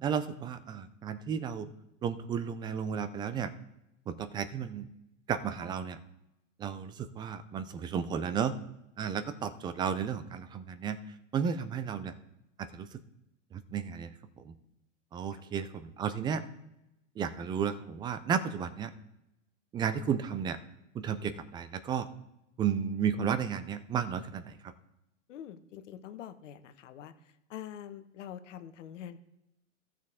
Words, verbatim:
แล้วเรารู้สึกว่า อ่า การที่เราลงทุน ลงแรง ลงเวลาไปแล้วเนี่ย ผลตอบแทนที่มันกลับมาหาเราเนี่ย เรารู้สึกว่า มันสมเหตุสมผลแล้วเนาะ อา แล้วก็ตอบโจทย์เราในเรื่องของการเราทำงานเนี้ย มันก็เลยทำให้เราเนี่ย อาจจะรู้สึกรักในงานเนี้ยครับผม โอเคครับผม เอาทีเนี้ยอยากจะรู้แล้วครับผมว่า ณ ปัจจุบันเนี้ย งานที่คุณทำเนี่ย คุณทำเกี่ยวกับอะไร? แล้วก็คุณมีความรักในงานเนี้ยมากน้อยขนาดไหนครับ? อืม จริง ๆ ต้องบอกเลยอะนะคะว่า อ่า เราทำทั้งงาน